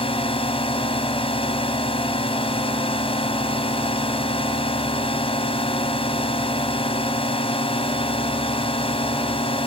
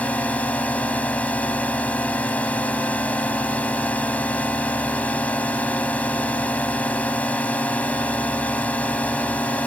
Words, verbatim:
(no speech)